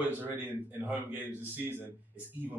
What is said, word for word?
Points already in, in home games this season, it's even